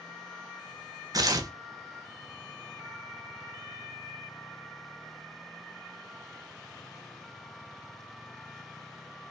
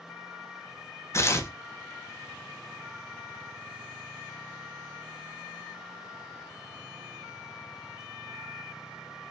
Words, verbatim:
(no speech)